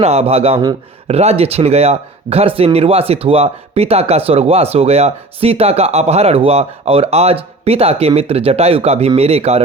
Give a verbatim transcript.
अभागा हूँ, राज्य छिन गया, घर से निर्वासित हुआ, पिता का स्वर्गवास हो गया, सीता का अपहरण हुआ और आज पिता के मित्र जटायु का भी मेरे कारण